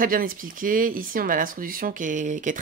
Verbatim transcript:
très bien expliqué. Ici, on a l'introduction qui est, qui est